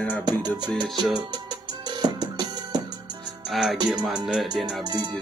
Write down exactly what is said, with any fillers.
I beat the bitch up. I get my nut, then I beat this